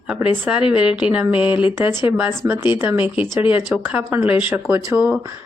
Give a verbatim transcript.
આપણે સારી વેરાયટીના મેં લીધા છે બાસમતી, તમે ખીચડિયા ચોખા પણ લઈ શકો છો